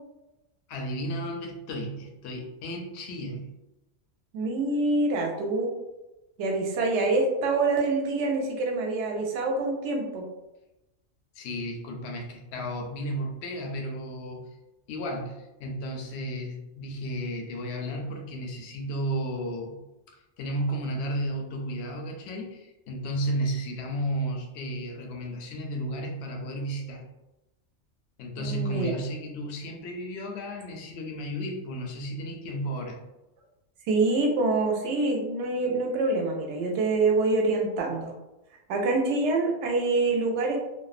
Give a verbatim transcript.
Adivina dónde estoy. Estoy en Chillán. Mira tú, y avisáis a esta hora del día, ni siquiera me había avisado con tiempo. Sí, discúlpame, es que estaba, vine por pega, pero igual. Entonces dije, te voy a hablar porque necesito, tenemos como una tarde de autocuidado, ¿cachai? Entonces necesitamos eh, recomendaciones de lugares para poder visitar. Entonces, como yo Mira, sé que tú siempre vivió acá, necesito que me ayudís, pues no sé si tenéis tiempo ahora. sí, pues sí, no hay, no hay problema, mira, yo te voy orientando. Acá en Chillán hay lugares